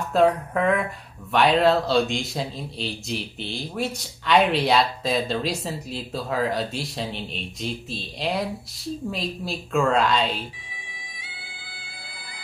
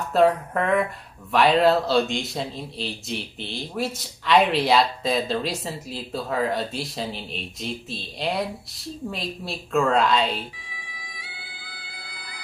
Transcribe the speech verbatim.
after her viral audition in A G T, which I reacted recently to her audition in A G T, and she made me cry.